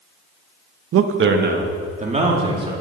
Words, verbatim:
Look there now, the mountains are